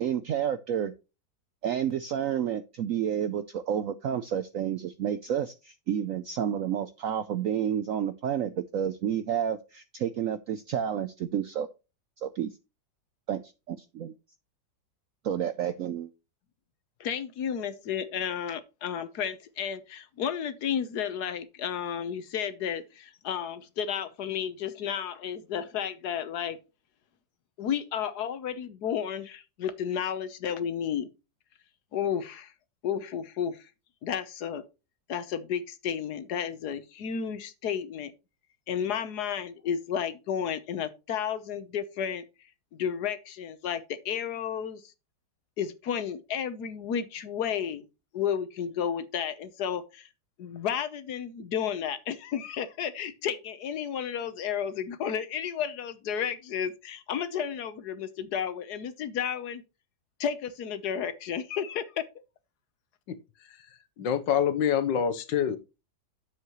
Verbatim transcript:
in character and discernment to be able to overcome such things, which makes us even some of the most powerful beings on the planet, because we have taken up this challenge to do so. So peace. Thanks. Thanks for doing this. Throw that back in. Thank you, Mister Uh, um, Prince. And one of the things that, like, um, you said that um, stood out for me just now is the fact that, like, we are already born with the knowledge that we need. Oof, oof, oof, oof. That's a that's a big statement. That is a huge statement. And my mind is like going in a thousand different directions. Like the arrows is pointing every which way where we can go with that. And so rather than doing that, taking any one of those arrows and going in any one of those directions, I'm going to turn it over to Mister Darwin. And Mister Darwin, take us in a direction. Don't follow me. I'm lost too.